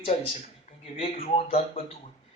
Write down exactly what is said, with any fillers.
વિચારી શકાય, કારણ કે વેગ ઋણ ધન બધું હોય.